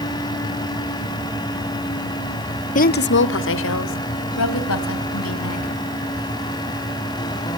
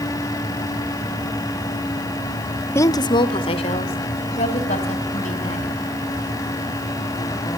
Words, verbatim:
Fill into small positions. Rub it button on the neck.